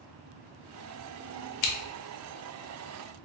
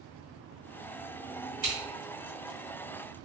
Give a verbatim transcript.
(no speech)